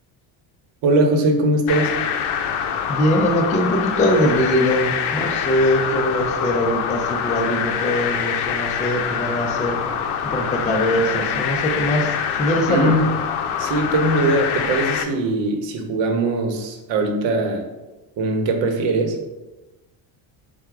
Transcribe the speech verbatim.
Hola José, ¿cómo estás? Bien, aquí un poquito aburrido, no sé qué voy a hacer ahorita, si jugar videojuegos, o no sé, poner a hacer rompecabezas, o no sé qué más. ¿Tienes algo? Mm, sí, tengo una idea. ¿Te parece si, si jugamos ahorita un qué prefieres?